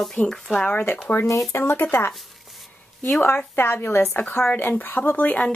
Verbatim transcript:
pink flower that coordinates. And look at that. You are fabulous. A card and probably under